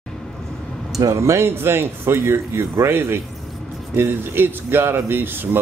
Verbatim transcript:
Now, the main thing for your, your gravy is it's got to be smoked.